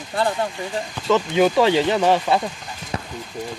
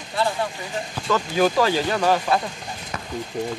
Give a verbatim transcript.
Tốt nhiều to vậy nhá mà phá thôi.